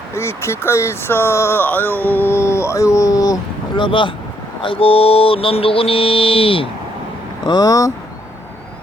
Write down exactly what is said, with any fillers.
여기 길가에 있어. 아유 아유 일로 와봐. 아이고 넌 누구니? 어?